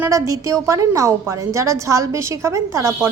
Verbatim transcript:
আপনারা দিতেও পারেন নাও পারেন, যারা ঝাল বেশি খাবেন তারা পরে